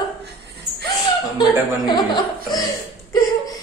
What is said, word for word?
Membeda kan gitu.